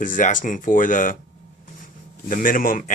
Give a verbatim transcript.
This is asking for the the minimum